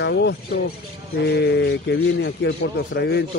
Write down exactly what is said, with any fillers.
agosto, eh, que viene aquí al puerto de Fraiventos.